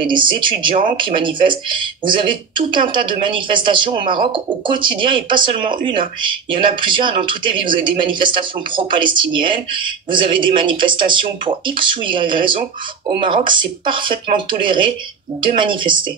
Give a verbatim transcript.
des étudiants qui manifestent. Vous avez tout un tas de manifestations au Maroc au quotidien et pas seulement une. Hein. Il y en a plusieurs dans toutes les villes. Vous avez des manifestations pro-palestiniennes, vous avez des manifestations pour X ou Y raison. Au Maroc, c'est parfaitement toléré de manifester.